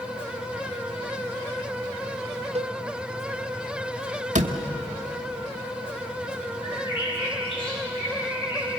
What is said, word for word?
(no speech)